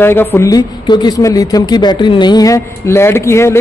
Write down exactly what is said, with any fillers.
जाएगा फुल्ली, क्योंकि इसमें लिथियम की बैटरी नहीं है, लेड की है।